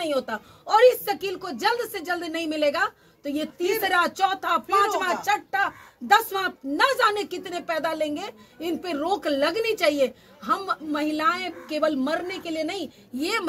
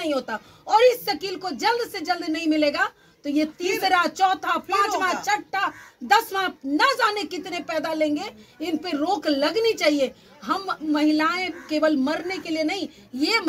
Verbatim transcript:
नहीं होता और इस शकील को जल्द से जल्द नहीं मिलेगा तो ये तीसरा, चौथा, पांचवा, छठा, दसवां न जाने कितने पैदा लेंगे। इन पे रोक लगनी चाहिए। हम महिलाएं केवल मरने के लिए नहीं, ये